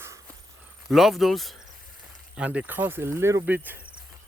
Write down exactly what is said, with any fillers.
Love those, and they cost a little bit